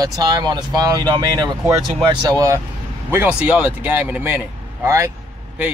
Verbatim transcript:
time on his phone, you know what I mean, and record too much. So uh, we're gonna see y'all at the game in a minute. All right.